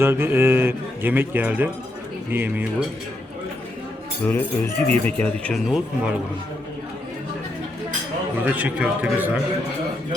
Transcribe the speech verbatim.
Güzel bir e, yemek geldi. Ne yemeği bu? Böyle özgü bir yemek geldi. İçeride ne oldu mu var bunun? Burada çiğ köftemiz var.